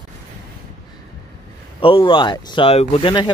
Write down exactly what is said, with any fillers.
All right, so we're going to have